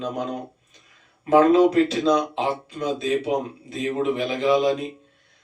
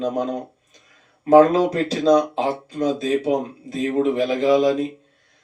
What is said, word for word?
మనం మనలో పెట్టిన ఆత్మ దీపం దేవుడు వెలగాలని